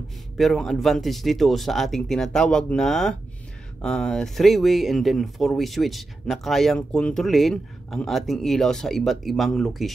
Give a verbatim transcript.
Pero ang advantage dito sa ating tinatawag na uh, three-way and then four-way switch na kayang kontrolin ang ating ilaw sa iba't ibang location.